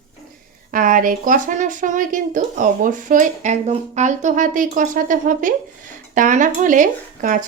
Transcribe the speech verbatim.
আর এই কষানোর সময় কিন্তু অবশ্যই একদম আলতো হাতেই কষাতে হবে, তা না হলে কাঁচ